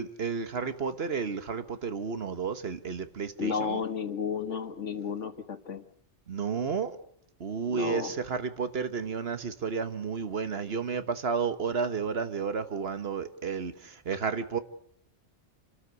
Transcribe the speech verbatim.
El Harry Potter, el Harry Potter uno o dos, el, el de PlayStation. No, ninguno, ninguno, fíjate. No. Uy, No. ese Harry Potter tenía unas historias muy buenas. Yo me he pasado horas de horas de horas jugando el, el Harry Potter.